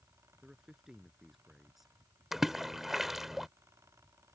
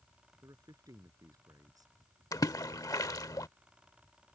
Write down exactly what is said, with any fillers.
There are fifteen of these grades.